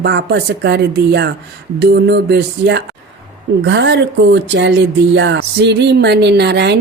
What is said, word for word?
वापस कर दिया, दोनों बेसिया घर को चल दिया। श्री मन नारायण